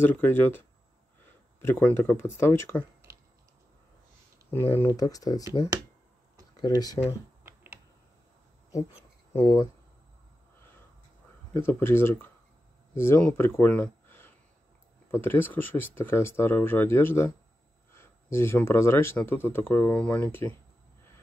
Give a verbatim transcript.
Зеркало идет. Прикольная такая подставочка. Наверное, вот так ставится, да? Скорее всего. Оп. Вот. Это призрак. Сделано прикольно. Потрескавшись. Такая старая уже одежда. Здесь он прозрачный, а тут вот такой маленький